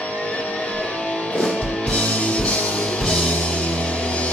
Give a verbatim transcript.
(no speech)